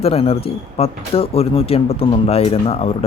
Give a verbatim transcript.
energy പത്ത് ഒരുന്നൂറ്റി എൺപത്തൊന്ന് ഉണ്ടായിരുന്ന അവരുടെ